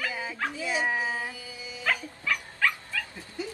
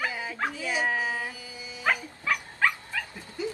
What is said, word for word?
Yeah, yeah.